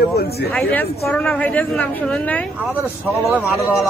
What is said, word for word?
Virus corona virus নাম শুনেন নাই? আমাদের সকালবেলা মাঠে